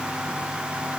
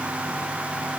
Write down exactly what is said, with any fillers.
(no speech)